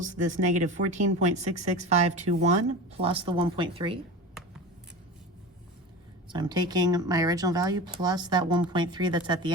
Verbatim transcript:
this negative fourteen point six six five two one plus the one point three. So I'm taking my original value plus that one point three that's at the